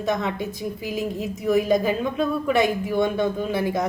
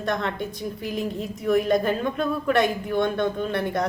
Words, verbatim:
ಅಂತ ಟಾಚಿಂಗ್ ಫೀಲಿಂಗ್ ಇದೆಯೋ ಇಲ್ಲ ಗಂಡು ಮಕ್ಳಿಗೂ ಕೂಡ ಇದೆಯೋ ಅನ್ನೋದು ನನಗೆ